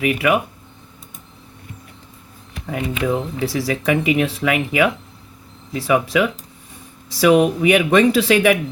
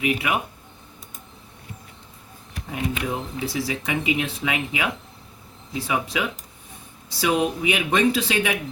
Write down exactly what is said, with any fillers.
redraw, and uh, this is a continuous line here, please observe. So we are going to say that